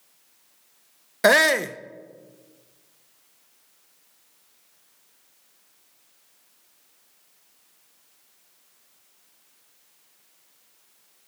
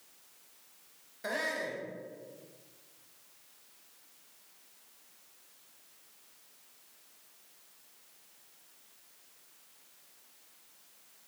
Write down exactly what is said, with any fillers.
Hey!